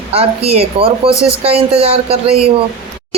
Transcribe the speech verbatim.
आपकी एक और कोशिश का इंतज़ार कर रही हो।